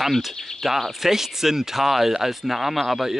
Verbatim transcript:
Amt. Da Fechtsental als Name aber